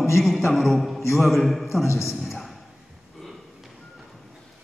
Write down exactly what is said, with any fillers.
미국 땅으로 유학을 떠나셨습니다.